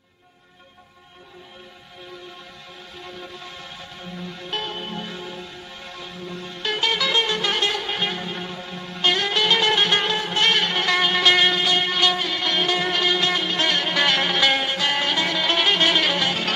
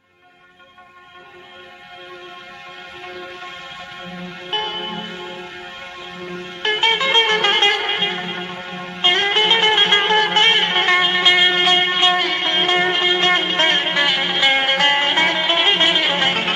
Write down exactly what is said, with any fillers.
(no speech)